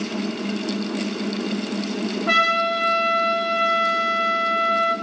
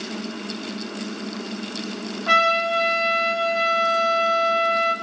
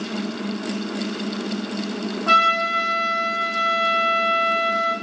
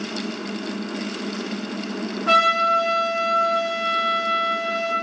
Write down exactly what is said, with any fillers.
(no speech)